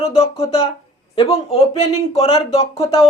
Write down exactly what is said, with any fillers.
দক্ষতা এবং ওপেনিং করার দক্ষতাও